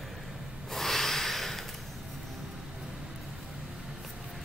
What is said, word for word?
(no speech)